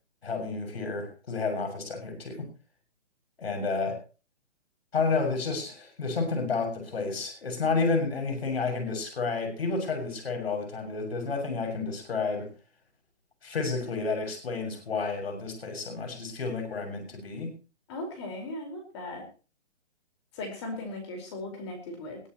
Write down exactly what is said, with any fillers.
help me move here because they had an office down here too. And uh, I don't know, there's just, there's something about the place. It's not even anything I can describe. People try to describe it all the time. There's nothing I can describe physically that explains why I love this place so much. I just feel like where I'm meant to be. Okay, I love that. It's like something like your soul connected with.